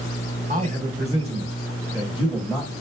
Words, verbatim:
I have a presentiment that you will not